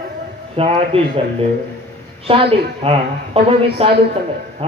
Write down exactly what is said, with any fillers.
शादी कर ले। शादी? हाँ। अब वो भी शादी कर ले।